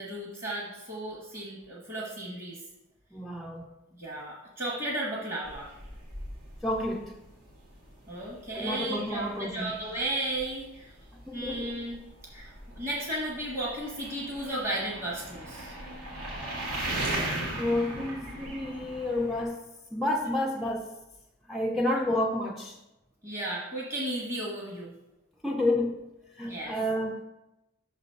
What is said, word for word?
The routes are so scene, full of sceneries. Wow. Yeah. Chocolate or baklava? Chocolate. I'm not a Okay, baklava chocolate all person. the way. Hmm. Next one would be walking city tours or guided bus tours. Walking city or bus? Bus, bus, bus. I cannot walk much. Yeah, quick and easy overview. Yes. uh,